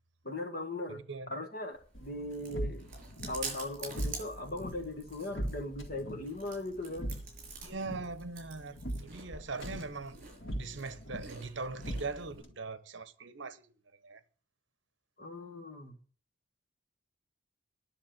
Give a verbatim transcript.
Bener Bang, bener. Jadi, harusnya di tahun-tahun Covid itu Abang udah jadi senior dan bisa ikut lima gitu ya. Iya benar. Jadi ya seharusnya memang di semester di tahun ketiga tuh udah bisa masuk lima sih sebenarnya. Hmm.